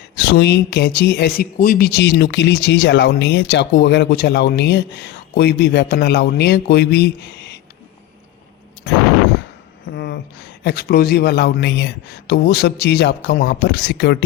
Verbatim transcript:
सुई, कैंची, ऐसी कोई भी चीज़, नुकीली चीज़ अलाउड नहीं है। चाकू वगैरह कुछ अलाउड नहीं है, कोई भी वेपन अलाउड नहीं है, कोई भी एक्सप्लोजिव अलाउड नहीं है। तो वो सब चीज़ आपका वहाँ पर सिक्योरिटी